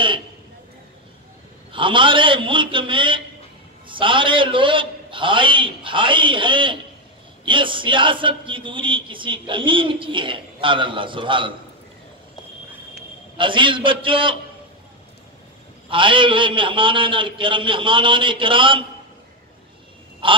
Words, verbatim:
हमारे मुल्क में सारे लोग भाई भाई हैं। ये सियासत की दूरी किसी कमीन की है। सुभान अल्लाह, सुभान अल्लाह। अजीज बच्चों, आए हुए मेहमानान किराम मेहमानान किराम